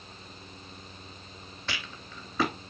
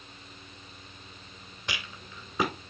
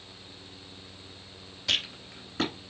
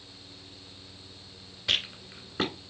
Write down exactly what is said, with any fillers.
(no speech)